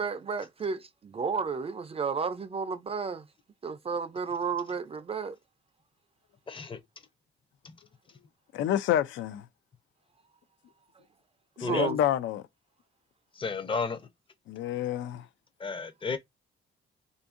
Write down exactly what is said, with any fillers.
back back pick Gordon. He must have got a lot of people on the bench. He could have found a better running back than that. Interception. Who Sam knows? Darnold. Sam Darnold. Yeah. Uh, Dick.